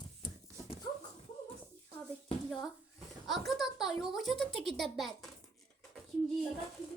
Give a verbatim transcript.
Tam kafamı nasıl isabettim ya? Arkadaşlar yol başa tutacak ben. Şimdi